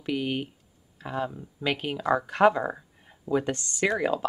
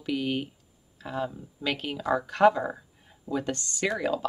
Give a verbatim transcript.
be um, making our cover with a cereal box.